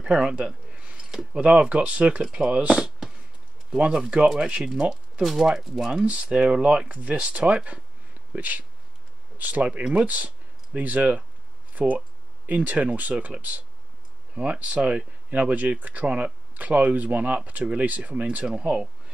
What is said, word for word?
apparent that although I've got circlip pliers, the ones I've got were actually not the right ones. They're like this type, which slope inwards. These are for internal circlips. Alright, so in other words, you're trying to close one up to release it from an internal hole.